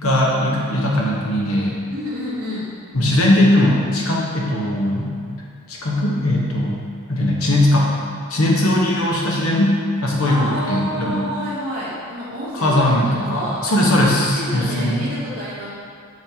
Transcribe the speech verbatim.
が豊かな国で、うんうんうん。自然って言っても、地殻、えっと、地殻えっと、なんていうの、地熱か。地熱を利用した自然がすごい多くて、でも、ああ、はいはい。あの、温火泉とか山とか、そうですそうです。ありますよね。地熱見たことあります。